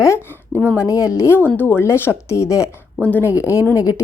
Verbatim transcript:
ನಿಮ್ಮ ಮನೆಯಲ್ಲಿ ಒಂದು ಒಳ್ಳೆ ಶಕ್ತಿ ಇದೆ, ಒಂದು ನೆಗೆ ಏನು ನೆಗೆಟಿವ್